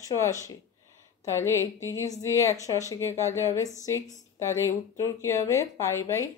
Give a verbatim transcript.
একশো আশি, তাহলে তিরিশ দিয়ে একশো আশিকে কাটলে হবে সিক্স, তাহলে উত্তর কী হবে? Pi by